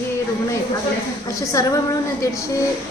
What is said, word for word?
हे रुग्ण येतात असे सर्व मिळून दीडशे